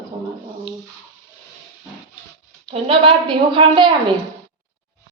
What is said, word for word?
ধন্যবাদ। বিহু খাওঁ দেই আমি।